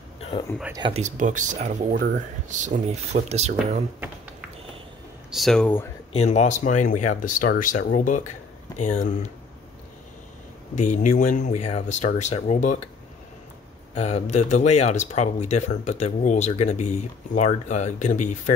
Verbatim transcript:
Um, I have these books out of order, so let me flip this around. So in Lost Mine, we have the starter set rulebook. In the new one, we have a starter set rulebook. Uh, the the layout is probably different, but the rules are going to be large, uh, going to be fairly